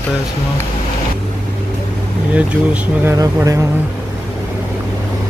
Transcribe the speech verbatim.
इसमें ये जूस वगैरह पड़े हुए हैं।